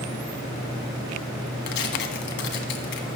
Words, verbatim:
(no speech)